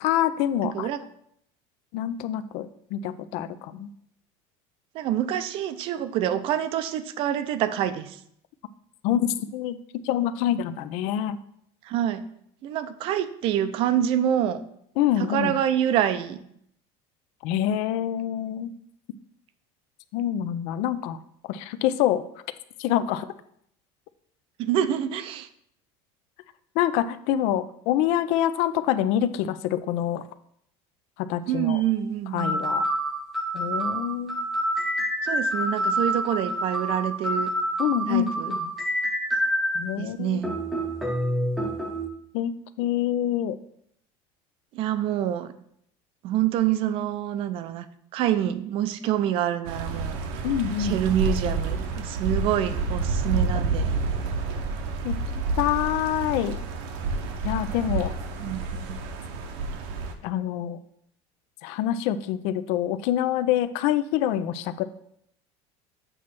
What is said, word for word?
ああ、でも、あ、なんか裏、なんとなく見たことあるかも。なんか昔中国でお金として使われてた貝です。本当に貴重な貝なんだね。はい。で、なんか貝っていう漢字もうんう宝貝由来。ん。へえ、そうなんだ。なんか、これ吹けそう。吹け、違うか。なんか、でも、お土産屋さんとかで見る気がする、このうんうんう形の貝ん。は。へえ、そうですね。なんかそういうとこでいっぱい売られてるうんうタイプんうん。へですね。え、素敵。いや、もう、本当にその、なんだろうな、貝にもし興味があるならもう、うんシェルミュージアム、すごいおすすめなんで。うん。行きたい。いや、でも、あの、話を聞いてると、沖縄で貝拾いもしたく